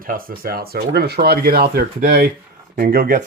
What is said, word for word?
test this out. So we're going to try to get out there today and go get